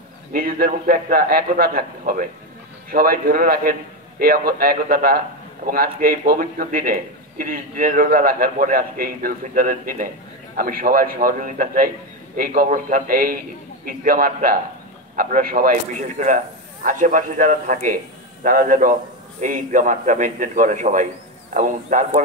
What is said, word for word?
নিজেদের মধ্যে একটা একতা থাকতে হবে। সবাই ধরে রাখেন এই একতাটা। এবং আজকে এই পবিত্র দিনে তিরিশ দিনের রোজা রাখার পরে আজকে ঈদ উল ফিতরের দিনে আমি সবাই সহযোগিতা চাই। এই কবরস্থান, এই ঈদগাহ মাঠটা আপনারা সবাই, বিশেষ করে আশেপাশে যারা থাকে তারা যেন এই ঈদগাহ মাঠটা মেনটেন করে সবাই। এবং তারপরে